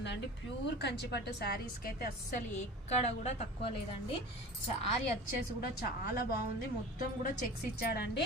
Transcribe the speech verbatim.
అండి ప్యూర్ కంచిపట్టు శారీస్కి అయితే అస్సలు ఎక్కడ కూడా తక్కువ లేదండి. శారీ వచ్చేసి కూడా చాలా బాగుంది, మొత్తం కూడా చెక్స్ ఇచ్చాడండి.